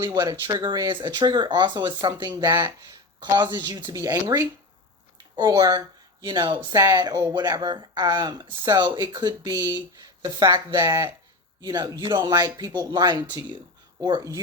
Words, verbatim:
what a trigger is. A trigger also is something that causes you to be angry or, you know, sad or whatever. Um, so it could be the fact that, you know, you don't like people lying to you, or you